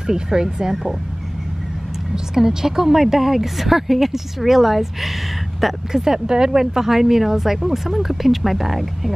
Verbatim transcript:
for example. I'm just going to check on my bag. Sorry, I just realized that because that bird went behind me and I was like, oh, someone could pinch my bag. Hang on.